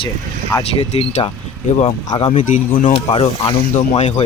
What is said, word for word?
আজকের দিনটা এবং আগামী দিনগুলো আরও আনন্দময় হয়ে